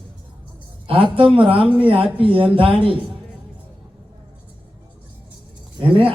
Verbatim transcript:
આત્મ રામની આપી અંધાણી એને